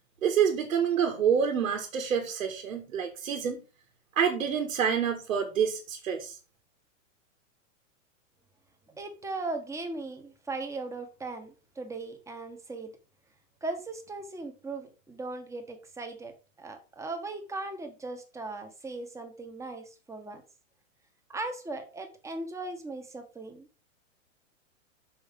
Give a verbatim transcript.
This is becoming a whole MasterChef session like season. I didn't sign up for this stress. It uh, gave me five out of ten today and said, consistency improve, don't get excited. Uh, uh, why can't it just uh, say something nice for once? I swear it enjoys my suffering.